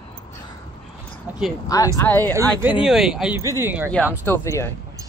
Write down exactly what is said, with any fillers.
Okay, I, I, are you I videoing? Can... Are you videoing right yeah, now? Yeah, I'm still videoing.